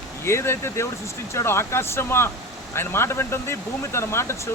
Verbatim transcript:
ఏదైతే దేవుడు సృష్టించాడో ఆకాశమా ఆయన మాట వింటుంది, భూమి తన మాట